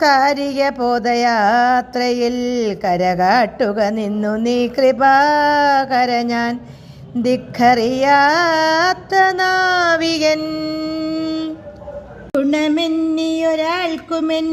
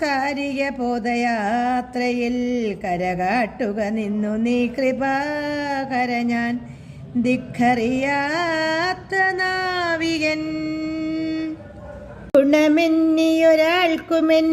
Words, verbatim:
കാരിക പോദയാത്രയിൽ കരകാട്ടുക നിന്നു നീ കൃപാകര ഞാൻ ധിക്കറിയാത്ത നാവികൻ ഗുണമെന്നിയൊരാൾക്കുമെൻ